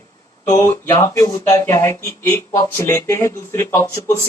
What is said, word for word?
तो यहाँ पे होता क्या है कि एक पक्ष लेते हैं, दूसरे पक्ष को